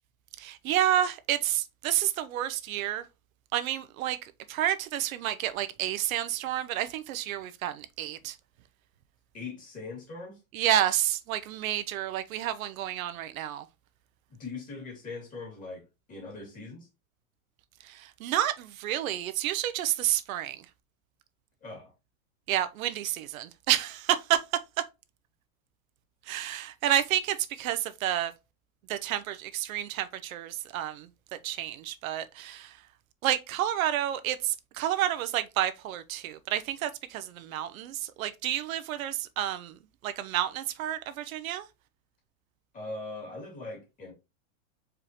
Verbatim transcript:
Yeah, it's this is the worst year. I mean, like prior to this, we might get like a sandstorm, but I think this year we've gotten eight. Eight sandstorms? Yes, like major, like we have one going on right now. Do you still get sandstorms like in other seasons? Not really. It's usually just the spring. Oh, Yeah, windy season. And I think it's because of the the temper extreme temperatures um, that change. But like Colorado, it's Colorado was like bipolar too, but I think that's because of the mountains. Like, do you live where there's um like a mountainous part of Virginia? uh, I live like in